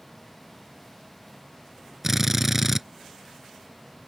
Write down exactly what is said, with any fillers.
(no speech)